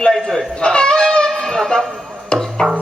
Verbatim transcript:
आता